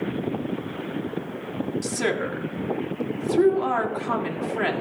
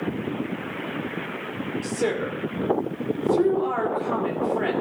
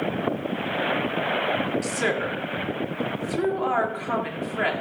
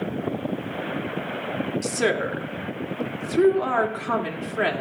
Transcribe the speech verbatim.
Sir, through our common friend,